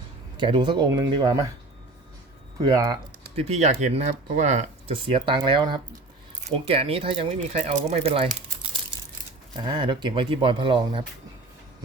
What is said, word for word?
แกะดูสักองค์หนึ่งดีกว่ามาเผื่อพี่ๆอยากเห็นนะครับเพราะว่าจะเสียตังค์แล้วนะครับองค์แกะนี้ถ้ายังไม่มีใครเอาก็ไม่เป็นไรอ่าเดี๋ยวเก็บไว้ที่บอยพระรองนะครับ